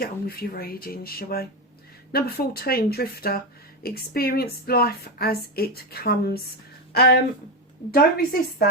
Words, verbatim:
Get on with your reading, shall we? Number fourteen, Drifter. Experience life as it comes. Um, don't resist that.